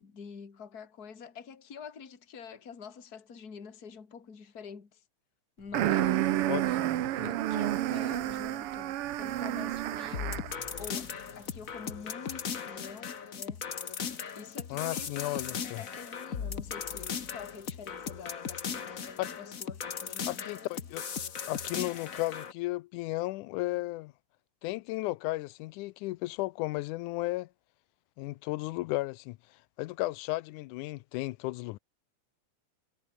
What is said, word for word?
de qualquer coisa. É que aqui eu acredito que, que as nossas festas juninas sejam um pouco diferentes. Mas Pode ser. aqui eu, é, quando tá mais frio, ou aqui eu como muito pinhão, né? Isso aqui Ah, sim, olha é só. festa junina. Não sei se qual que é a diferença da, da, da, da sua festa junina. Aqui, então, eu- aqui no, no caso aqui, o pinhão é, tem, tem locais assim que, que o pessoal come, mas ele não é em todos os lugares assim. Mas no caso, chá de amendoim tem em todos os lugares.